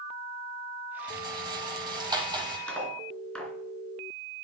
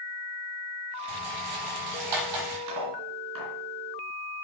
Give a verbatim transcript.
(no speech)